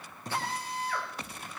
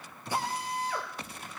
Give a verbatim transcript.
(no speech)